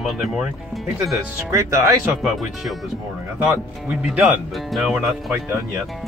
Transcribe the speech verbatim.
Monday morning. They said to scrape the ice off my windshield this morning. I thought we'd be done, but no, we're not quite done yet.